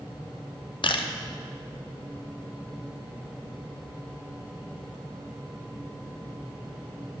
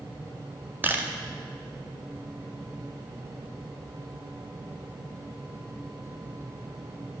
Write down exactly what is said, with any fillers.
(no speech)